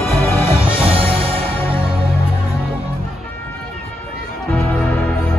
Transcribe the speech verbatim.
(no speech)